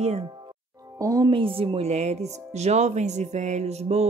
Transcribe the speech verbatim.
Homens e mulheres, jovens e velhos, boas